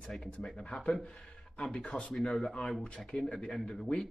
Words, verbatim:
taken to make them happen. And because we know that I will check in at the end of the week